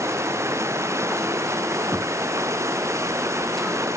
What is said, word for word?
(no speech)